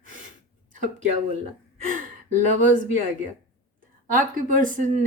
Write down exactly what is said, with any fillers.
अब क्या बोलना, लवर्स भी आ गया। आपके पर्सन